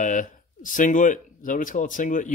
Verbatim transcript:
uh, singlet. Is that what it's called? Singlet.